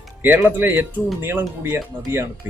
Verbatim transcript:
കേരളത്തിലെ ഏറ്റവും നീളം കൂടിയ നദിയാണ് പെരിയാർ.